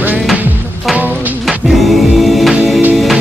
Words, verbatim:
rain on me.